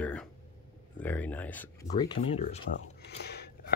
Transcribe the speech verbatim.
Very nice. Great commander as well.